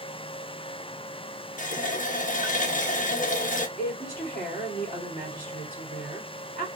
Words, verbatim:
If Mister Hare and the other magistrates were there,